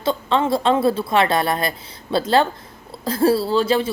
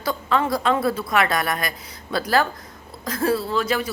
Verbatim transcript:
तो अंग अंग दुखा डाला है, मतलब वो जब